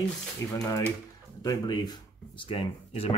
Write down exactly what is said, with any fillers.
even though I don't believe this game is American.